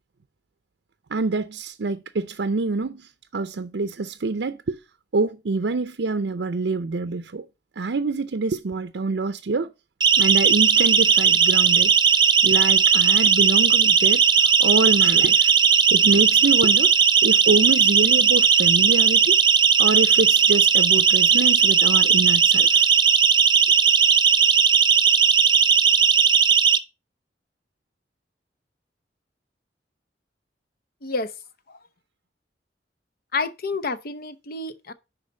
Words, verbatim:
And that's like it's funny, you know, how some places feel like, oh, even if we have never lived there before. I visited a small town last year and I instantly felt grounded, like I had belonged there all my life. It makes me wonder if home is really about familiarity or if it's just about resonance with our inner self. Yes, I think definitely.